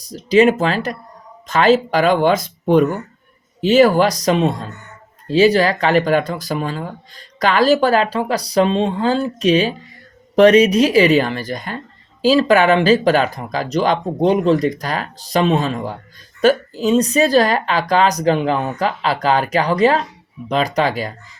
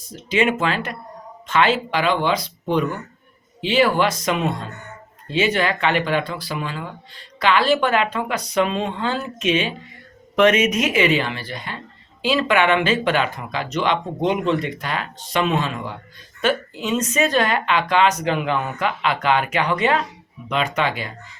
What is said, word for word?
Ten point five अरब वर्ष पूर्व ये हुआ सम्मोहन। ये जो है काले पदार्थों का सम्मोहन हुआ। काले पदार्थों का सम्मोहन के परिधि एरिया में जो है इन प्रारंभिक पदार्थों का जो आपको गोल गोल दिखता है सम्मोहन हुआ, तो इनसे जो है आकाश गंगाओं का आकार क्या हो गया, बढ़ता गया।